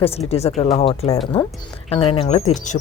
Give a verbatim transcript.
ഫെസിലിറ്റീസൊക്കെ ഉള്ള ഹോട്ടലായിരുന്നു. അങ്ങനെ ഞങ്ങൾ തിരിച്ചു